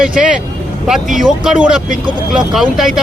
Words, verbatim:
ప్రతి ఒక్కడు కూడా పింక్ బుక్ లో కౌంట్ అవుతారు.